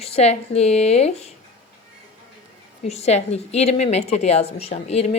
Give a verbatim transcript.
Yüksəklik, yüksəklik iyirmi metr yazmışam. iyirmi